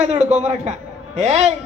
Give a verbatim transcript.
Komarakka ఏ